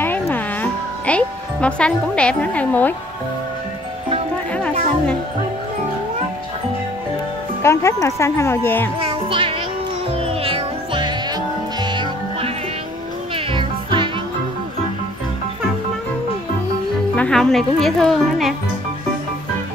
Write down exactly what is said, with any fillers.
Cái mà ấy màu xanh cũng đẹp nữa nè Muội. Có áo màu xanh nè. Con thích màu xanh hay màu vàng? Màu xanh, màu xanh, màu xanh, màu xanh. Màu hồng này cũng dễ thương nữa nè.